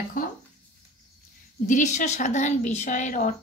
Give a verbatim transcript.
দেখো দৃশ্য সাধারণ বিষয়ের অর্থ